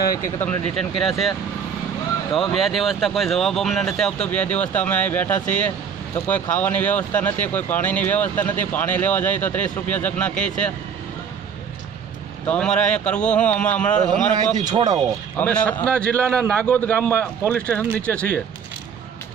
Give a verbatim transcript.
કે તમને ડિટેન કર્યા છે તો બે દિવસથી કોઈ જવાબ અમને નથી આપતો। બે દિવસથી અમે અહીં બેઠા છીએ તો કોઈ ખાવાની વ્યવસ્થા નથી, કોઈ પાણીની વ્યવસ્થા નથી। પાણી લેવા જાય તો ત્રીસ રૂપિયા જગના કહે છે તો અમારે અહીંયા કરવું હું અમારે છોડાવો। અમે સતના જિલ્લાના નાગોદ ગામમાં પોલીસ સ્ટેશન નીચે છીએ।